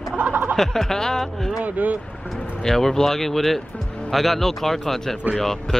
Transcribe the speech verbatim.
Yeah, we're vlogging with it. I got no car content for y'all.